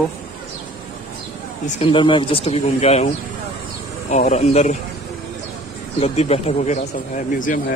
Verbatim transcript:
इसके अंदर मैं जस्ट अभी घूम के आया हूँ और अंदर गद्दी बैठक वगैरह सब है, म्यूजियम है।